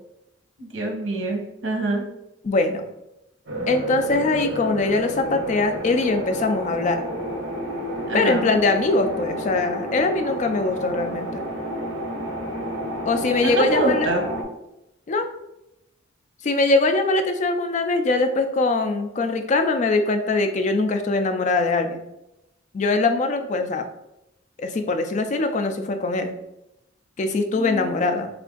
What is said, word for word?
Dios mío. Ajá. Bueno, entonces ahí cuando ella lo zapatea, él y yo empezamos a hablar. Pero en Ajá. plan de amigos, pues. O sea, él a mí nunca me gustó realmente. O si me llegó ¿No a te llamar la... gusta? No. Si me llegó a llamar la atención alguna vez, ya después con, con Ricardo me doy cuenta de que yo nunca estuve enamorada de alguien. Yo el amor, pues, ah, así por decirlo así, lo conocí fue con él. Que sí estuve enamorada.